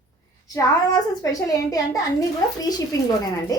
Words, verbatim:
శ్రావణ మాసం స్పెషల్ ఏంటి అంటే అన్నీ కూడా ఫ్రీ షిప్పింగ్లోనేనండి.